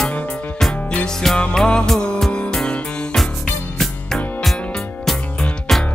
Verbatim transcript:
esse amarrou.